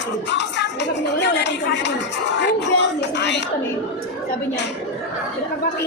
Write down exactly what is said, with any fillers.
Sabi niya,